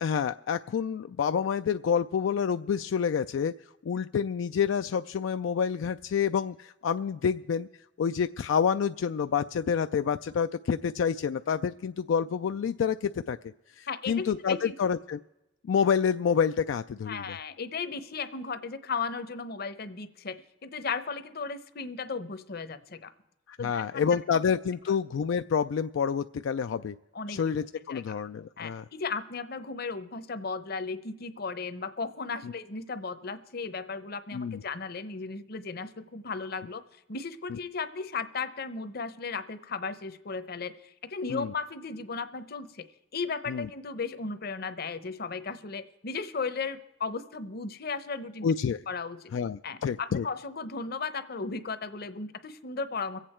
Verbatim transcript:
হ্যাঁ, এখন বাবা-মায়েদের গল্প বলার অভ্যেস চলে গেছে। উল্টে নিজেরা সবসময় মোবাইল ঘাঁটছে এবং আপনি দেখবেন ওই যে খাওয়ানোর জন্য বাচ্চাদের হাতে, বাচ্চাটা হয়তো খেতে চাইছে না। তাদের কিন্তু গল্প বললেই তারা খেতে থাকে। হ্যাঁ, এটা কিন্তু কিন্তু তাদের বেশি করেছে মোবাইলের মোবাইলটাকে হাতে ধরিয়ে দেয়। হ্যাঁ, এটাই বেশি এখন ঘটে যে খাওয়ানোর জন্য মোবাইলটা দিচ্ছে। কিন্তু যার ফলে কিন্তু ওরা স্ক্রিনটাতে অভ্যস্ত হয়ে যাচ্ছে গা। তো হ্যাঁ, দেখা এবং যাচ্ছে তাদের কিন্তু ঘুমের প্রবলেম পরবর্তীকালে হবে। অনেক শরীরে বেশি যেকোনো জায়গা। ধরনের। হ্যাঁ, হ্যাঁ। এই যে আপনি আপনার ঘুমের অভ্যাসটা বদলালে কি, কি করেন বা কখন হুম, আসলে এই জিনিসটা বদলাচ্ছে এই ব্যাপারগুলো আপনি হুম, আমাকে জানালেন। এই জিনিসগুলো জেনে আসলে খুব ভালো লাগলো। বিশেষ করে হুম, যে এই যে আপনি সাতটা আটটা টার মধ্যে আসলে রাতের খাবার শেষ করে ফেলেন। একটা নিয়ম হুম, মাফিক যে জীবন আপনার চলছে, এই ব্যাপারটা হুম। কিন্তু বেশ অনুপ্রেরণা দেয় যে সবাইকে আসলে নিজের শরীরের অবস্থা বুঝে আসলে রুটিনটা বুঝে। ঠিক করা উচিত। হ্যাঁ, হ্যাঁ, ঠিক, আপনাকে ঠিক। অসংখ্য ধন্যবাদ আপনার অভিজ্ঞতাগুলো এবং এত সুন্দর পরামর্শ